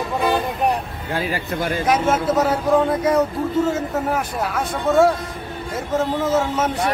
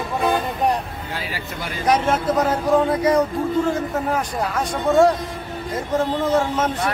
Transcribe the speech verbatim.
গাড়ি রাখতে পারে গাড়ি রাখতে পারে এরপরে অনেকে দূর দূরান্ত না আসে আসার পরে এরপরে মনে করেন মানুষের